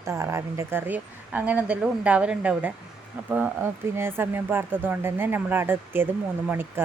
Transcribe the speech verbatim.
താറാവിൻ്റെ കറിയോ അങ്ങനെ എന്തെല്ലാം ഉണ്ടാവലുണ്ട് അവിടെ. അപ്പോൾ പിന്നെ സമയം പാർത്തത് കൊണ്ട് തന്നെ നമ്മൾ അവിടെ എത്തിയത് മൂന്ന് മണിക്കാണ്.